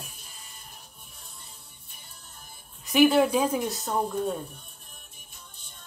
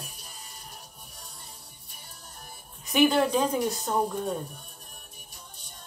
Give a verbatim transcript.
See, their dancing is so good.